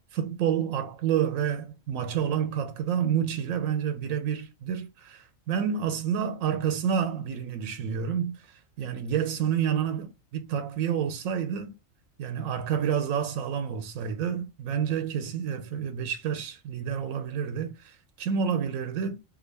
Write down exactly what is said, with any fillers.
futbol aklı ve maça olan katkıda Muçi ile bence birebirdir. Ben aslında arkasına birini düşünüyorum. Yani Getson'un yanına bir takviye olsaydı, yani arka biraz daha sağlam olsaydı bence kesin e, Beşiktaş lider olabilirdi. Kim olabilirdi?